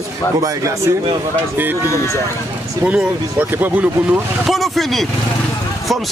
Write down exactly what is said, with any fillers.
On va glacer. Et puis, pour nous, ok, pour nous, pour nous, pour nous finir.